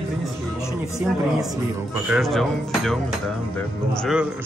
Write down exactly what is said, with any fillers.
Принесли. Еще не всем принесли. Ну, пока ждем, ждем, да, да. Мы уже